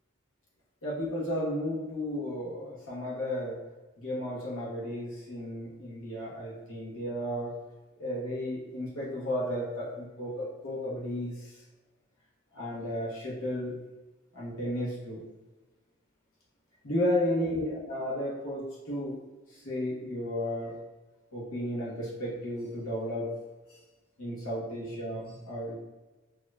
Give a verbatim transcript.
Yeah, people are moved to uh, some other game also nowadays in India. I think they are uh, very inspired for uh, ka- pro pro kabaddis and uh, shuttle and tennis too. Do you have any uh, other approach to say your opinion and perspective to develop in South Asia or?